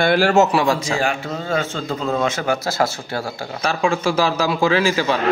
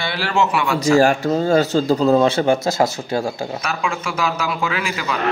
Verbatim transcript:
বকনা বাচ্চা, জি আট চোদ্দ পনেরো মাসের বাচ্চা, সাতষট্টি হাজার টাকা। তারপরে তো দর দাম করে নিতে পারবে।